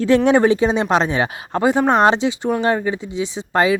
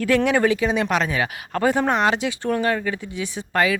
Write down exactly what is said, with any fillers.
ഇതെങ്ങനെ വിളിക്കണമെന്ന് ഞാൻ പറഞ്ഞുതരാം. അപ്പോൾ നമ്മൾ R G X tool card എടുത്തിട്ട് ജസ്റ്റ് സ്പൈഡർ